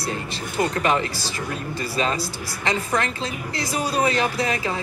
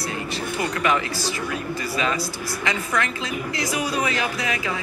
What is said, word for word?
Talk about extreme disasters. And Franklin is all the way up there, guys.